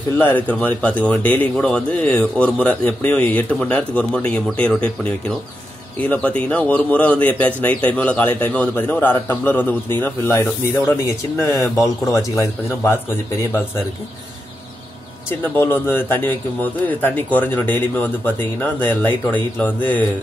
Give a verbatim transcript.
ஃபில்லா இருக்கிற மாதிரி பாத்துக்கோங்க. டெய்லியும் கூட வந்து ஒரு முறை எப்படியும் எட்டு மணி நேரத்துக்கு ஒரு முறை நீங்க முட்டையை ரொட்டேட் பண்ணி வைக்கணும். இதுல பாத்தீங்கன்னா ஒரு முறை வந்து எப்பயாச்சும் நைட் டைமோ இல்ல காலை டைமோ வந்து பாத்தீங்கன்னா ஒரு அரை டம்ளர் வந்து ஊத்தினீங்கன்னா ஃபில் ஆயிடும். இதோட நீங்க சின்ன பவுல் கூட வச்சுக்கலாம். இது பாத்தீங்கன்னா பாக்ஸ் கொஞ்சம் பெரிய பாக்ஸா இருக்கு. சின்ன பவுல் வந்து தண்ணி வைக்கும் போது தண்ணி குறைஞ்சிடும். டெய்லியுமே வந்து பாத்தீங்கன்னா அந்த லைட்டோட ஹீட்ல வந்து